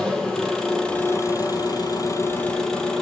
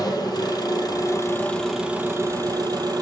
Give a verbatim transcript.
(no speech)